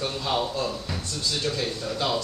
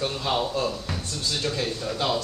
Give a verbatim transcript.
根号二，是不是就可以得到